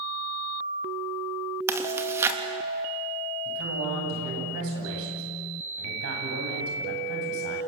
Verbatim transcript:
Come along to handle press relations, and have gotten romantic about the countryside.